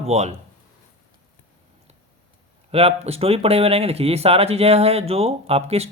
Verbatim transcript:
Wall. अगर आप story पढ़े हुए रहेंगे, देखिए ये सारा चीज़ें है जो आपके